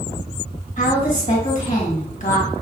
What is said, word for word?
How the Speckled Hen Got